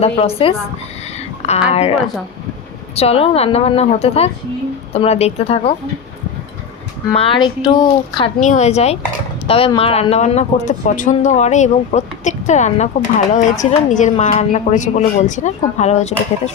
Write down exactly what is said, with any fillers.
The process. আর চলো রান্না বান্না হতে থাক, তোমরা দেখতে থাকো। মার একটু খাটনি হয়ে যায়, তবে মা রান্না বান্না করতে পছন্দ করে এবং প্রত্যেকটা রান্না খুব ভালো হয়েছিল। নিজের মা রান্না করেছে বলে বলছি না, খুব ভালো হয়েছিল খেতে।